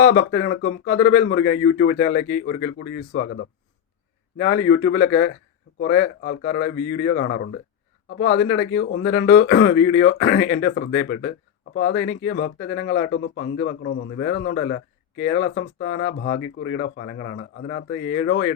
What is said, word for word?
ഭക്തജനങ്ങൾക്കും Kathirvel Murugan YouTube ചാനലിലേക്ക് ഒരിക്കൽ കൂടി സ്വാഗതം. ഞാൻ യൂട്യൂബിലൊക്കെ കുറേ ആൾക്കാരുടെ വീഡിയോ കാണാറുണ്ട്. അപ്പോൾ അതിൻ്റെ ഇടയ്ക്ക് ഒന്ന് രണ്ട് വീഡിയോ എൻ്റെ ശ്രദ്ധയിൽപ്പെട്ട് അപ്പോൾ അതെനിക്ക് ഭക്തജനങ്ങളായിട്ടൊന്ന് പങ്കുവെക്കണമെന്ന് തോന്നി. വേറെ ഒന്നുകൊണ്ടല്ല, കേരള സംസ്ഥാന ഭാഗ്യക്കുറിയുടെ ഫലങ്ങളാണ്. അതിനകത്ത് ഏഴോ